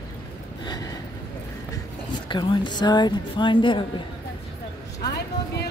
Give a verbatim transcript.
Let's go inside and find out.